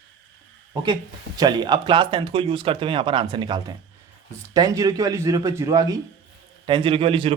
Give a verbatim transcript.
Okay चलिए अब class tenth को यूज़ करते हुए यहाँ पर आंसर निकालते हैं। टेन जीरो की वैल्यू जीरो पे जीरो आ गई, टेन जीरो की वैल्यू जीरो